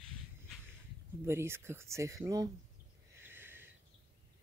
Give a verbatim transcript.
в берізках цих. Ну,